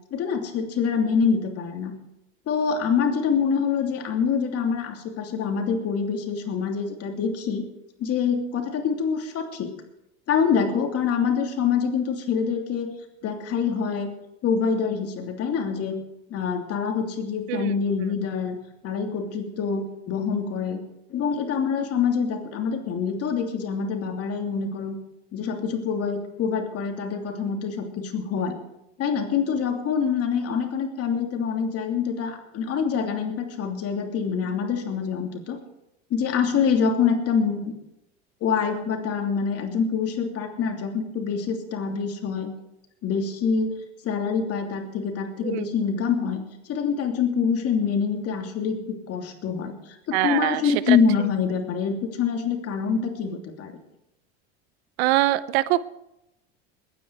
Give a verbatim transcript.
এটা না ছে ছেলেরা মেনে নিতে পারে না। তো আমার যেটা মনে হলো যে আমিও যেটা আমার আশেপাশে বা আমাদের পরিবেশে, সমাজে যেটা দেখি যে কথাটা কিন্তু সঠিক। কারণ দেখো, কারণ আমাদের সমাজে কিন্তু ছেলেদেরকে দেখাই হয় প্রোভাইডার হিসেবে, তাই না? যে আ তারা হচ্ছে গিয়ে হুম, ফ্যামিলির হুম, লিডার, তারাই কর্তৃত্ব বহন করে এবং এটা আমরা সমাজে দেখো আমাদের ফ্যামিলিতেও দেখি যে আমাদের বাবারাই মনে করো যে সবকিছু প্রোভাইড প্রোভাইড করে, তাদের কথা মতোই সবকিছু হয়। তাই না? কিন্তু যখন মানে অনেক, অনেক ফ্যামিলিতে বা অনেক জায়গায় কিন্তু এটা মানে অনেক জায়গা না, ইনফেক্ট সব জায়গাতেই মানে আমাদের সমাজে অন্তত যে আসলে যখন একটা উম ওয়াইফ বা তার মানে একজন পুরুষের পার্টনার যখন একটু বেশি এস্টাবলিশ হয়, বেশি সেলারি পায় তার থেকে, তার থেকে হুম। বেশি ইনকাম হয়, সেটা কিন্তু একজন পুরুষের মেনে নিতে আসলেই খুব কষ্ট হয়। তো তোমার হ্যাঁ, আসলে কি সেটা মনে ঠিক। হয় এই ব্যাপারে? এর পেছনে আসলে কারণটা কি হতে পারে? আহ দেখো,